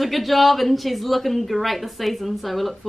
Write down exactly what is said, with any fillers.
a good job and she's looking great this season, so we look forward